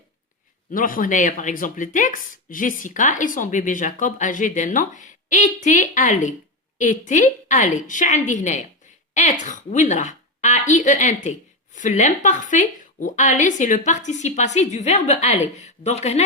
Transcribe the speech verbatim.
نروحوا هنايا par exemple le texte. Jessica et son bébé Jacob âgé d'un an étaient allés. Étaient allés. شو عندي هنايا؟ être وين راه؟ A I E N T. في l'imparfait ou aller c'est le participe passé du verbe aller. Donc هنا